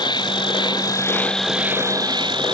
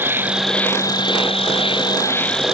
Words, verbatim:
(no speech)